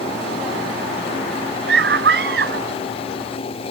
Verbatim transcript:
(no speech)